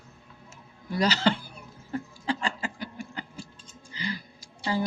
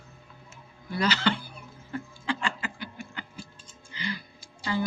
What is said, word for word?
Ang